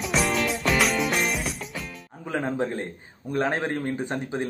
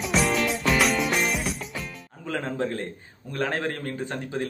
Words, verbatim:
அன்புள்ள நண்பர்களே, உங்கள் அனைவரையும் இன்று சந்திப்பதில்